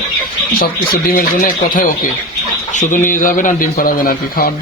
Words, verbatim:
সব কিছু ডিমের জন্য এক কথায় ওকে, শুধু নিয়ে যাবেন আর ডিম পাড়াবেন আর কি, খাওয়ার